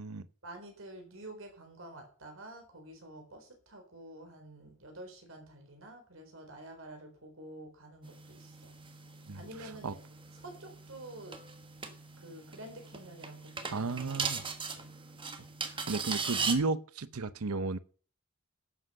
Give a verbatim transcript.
음. 많이들 뉴욕에 관광 왔다가 거기서 버스 타고 한 여덟 시간 달리나? 그래서 나이아가라를 보고 가는 것도 있어. 음. 아니면은 어. 서쪽도 그 그랜드 캐니언이라고. 아. 네, 근데 그 뉴욕 시티 같은 경우는